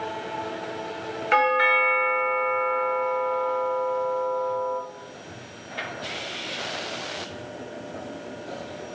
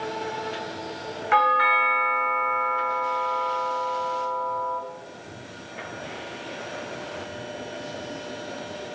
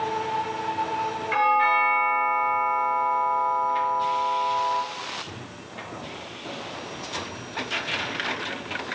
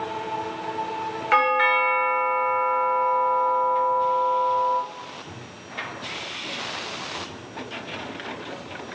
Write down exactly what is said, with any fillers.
(no speech)